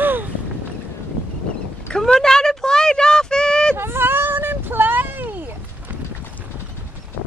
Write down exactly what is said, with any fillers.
Come on out and play, dolphins! Come on and play!